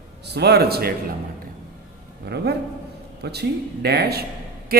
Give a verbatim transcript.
સ્વર છે એટલા માટે, બરાબર. પછી ડેશ